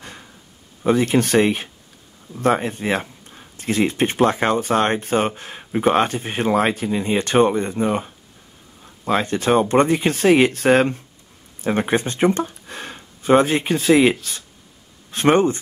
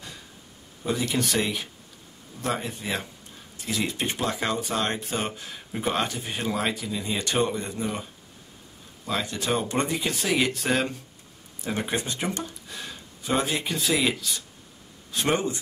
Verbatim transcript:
As you can see, that is, yeah, you can see it's pitch black outside, so we've got artificial lighting in here totally, there's no light at all. But as you can see, it's, um, there's my Christmas jumper. So as you can see, it's smooth.